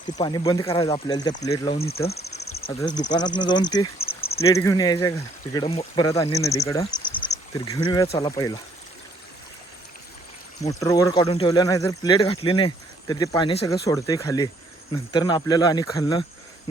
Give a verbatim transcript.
ते पाणी बंद करायचं आपल्याला त्या प्लेट लावून इथं. आता दुकानातनं जाऊन ते प्लेट घेऊन यायचं आहे का तिकडं परत आणि नदीकडं. तर घेऊन येऊया चला. पहिला मोटरवर काढून ठेवल्या नाही तर प्लेट घातली नाही तर ते पाणी सगळं सोडतंय खाली. नंतर ना आपल्याला आणि खालनं